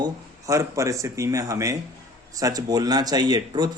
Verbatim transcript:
हर परिस्थिति में हमें सच बोलना चाहिए, ट्रुथ